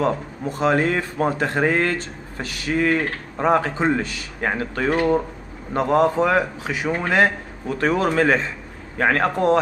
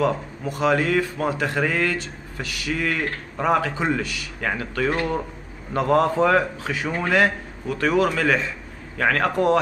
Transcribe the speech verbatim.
مخاليف مال تخريج فالشي راقي كلش، يعني الطيور نظافة خشونة وطيور ملح، يعني اقوى